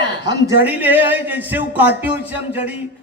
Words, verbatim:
हम जड़ी ले आए, जैसे वो काटे वैसे हम जड़ी